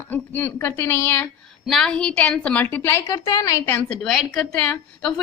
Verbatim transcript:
करते नहीं है, ना ही टेन से मल्टीप्लाई करते हैं, ना ही टेन से डिवाइड करते हैं। तो